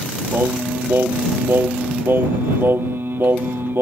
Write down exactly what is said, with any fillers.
Boom, boom, boom, boom, boom, boom, boom.